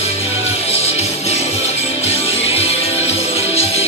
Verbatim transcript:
(no speech)